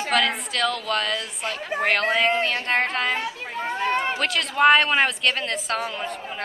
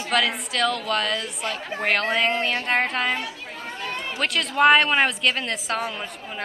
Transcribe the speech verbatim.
but it still was like wailing the entire time. Which is why when I was given this song, which when I